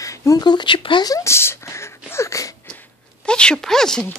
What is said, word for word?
You want to go look at your presents? Look, that's your present.